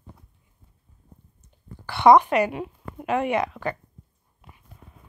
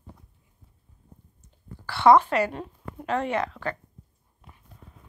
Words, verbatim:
Coffin. Oh, yeah, okay.